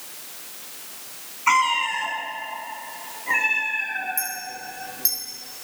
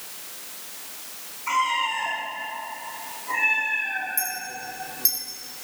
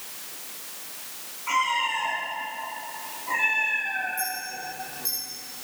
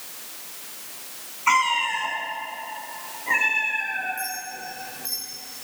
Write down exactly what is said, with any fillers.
(no speech)